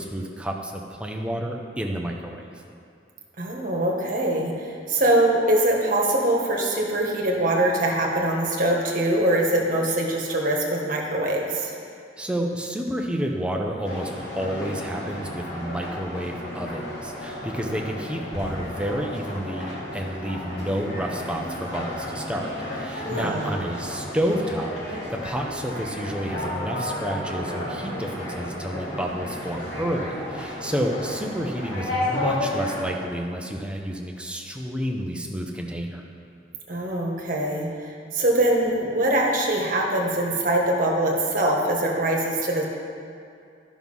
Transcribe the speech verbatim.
smooth cups of plain water in the microwave. Oh, okay. So is it possible for superheated water to happen on the stove too, or is it mostly just a risk with microwaves? So, superheated water almost always happens with microwave ovens because they can heat water very evenly and leave no rough spots for bubbles to start. Now, on a stovetop, the pot surface usually has enough scratches or heat differences to let bubbles form early. So, superheating is much less likely unless you had use an extremely smooth container. Oh, okay. So then what actually happens inside the bubble itself as it rises to the